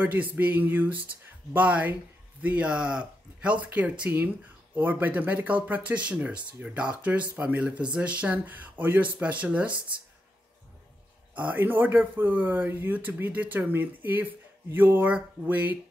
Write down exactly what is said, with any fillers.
is being used by the uh, healthcare team or by the medical practitioners, your doctors, family physician, or your specialists, uh, in order for you to be determined if your weight